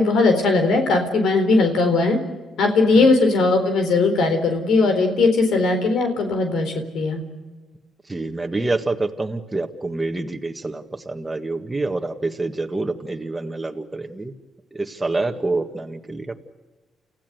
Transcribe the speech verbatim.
बहुत अच्छा लग रहा है, काफ़ी मन भी हल्का हुआ है। आपके दिए हुए सुझावों पे मैं ज़रूर कार्य करूँगी और इतनी अच्छी सलाह के लिए आपका बहुत-बहुत शुक्रिया। जी, मैं भी ऐसा करता हूँ कि आपको मेरी दी गई सलाह पसंद आई होगी और आप इसे ज़रूर अपने जीवन में लागू करेंगी। इस सलाह को अपनाने के लिए